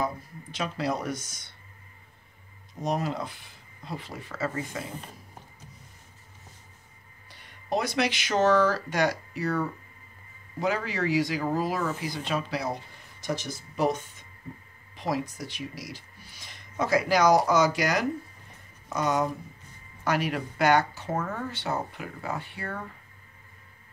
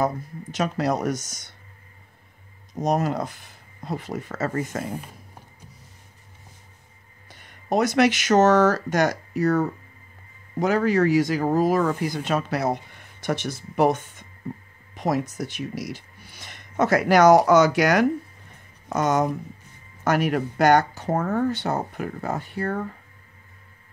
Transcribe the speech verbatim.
Um, junk mail is long enough, hopefully, for everything. Always make sure that your, whatever you're using, a ruler or a piece of junk mail, touches both points that you need. Okay, now uh, again, um, I need a back corner, so I'll put it about here.